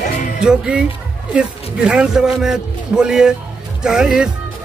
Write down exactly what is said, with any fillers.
जो कि इस विधानसभा में बोलिए चाहे इस